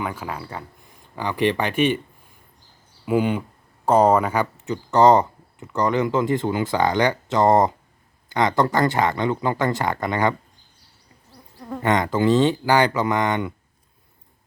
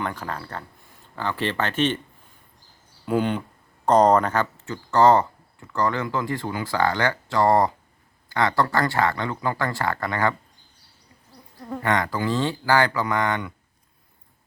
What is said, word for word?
มันขนานกันโอเคไปที่มุมกอนะครับจุดกอจุดกอเริ่มต้นที่ศูนย์องศาและจออ่าต้องตั้งฉากนะลูกต้องตั้งฉากกันนะครับอ่าตรงนี้ได้ประมาณ